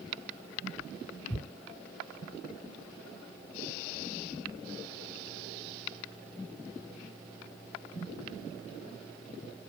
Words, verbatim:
(no speech)